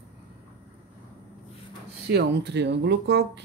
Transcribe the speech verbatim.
Se é um triângulo qualquer,